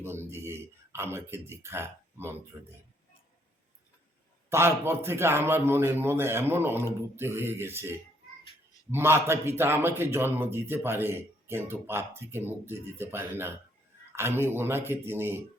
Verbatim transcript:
জীবন দিয়ে আমাকে দীক্ষা মন্ত্র দেয়। তারপর থেকে আমার মনের মনে এমন অনুভূতি হয়ে গেছে, মাতা পিতা আমাকে জন্ম দিতে পারে কিন্তু পাপ থেকে মুক্তি দিতে পারে না। আমি ওনাকে তিনি